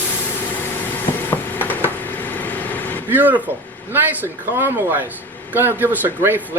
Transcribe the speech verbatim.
Beautiful, nice and caramelized. Gonna give us a great flavor.